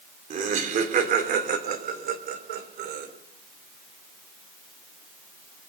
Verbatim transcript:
(no speech)